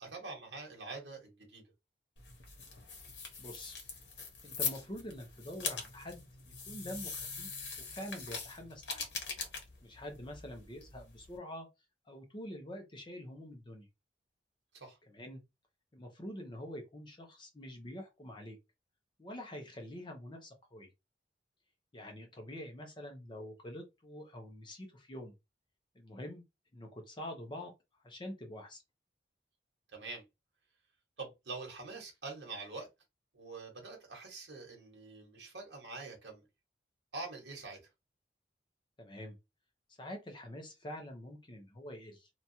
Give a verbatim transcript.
أتابع معاه العادة الجديدة. بُص، أنت المفروض إنك تدوّر على حد يكون دمه خفيف وفعلًا بيتحمس معاك، مش حد مثلًا بيزهق بسرعة أو طول الوقت شايل هموم الدنيا. صح. كمان المفروض إن هو يكون شخص مش بيحكم عليك ولا هيخلّيها منافسة قوية، يعني طبيعي مثلًا لو غلطتوا أو نسيتوا في يوم، المهم إنكم تساعدوا بعض عشان تبقوا أحسن. تمام. طب لو الحماس قل مع الوقت وبدأت أحس إني مش فارقة معايا أكمل، أعمل إيه ساعتها؟ تمام، ساعات الحماس فعلًا ممكن إن هو يقل،